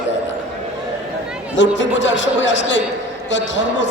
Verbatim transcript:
মূর্তি পূজার সময় আসলে ধর্ম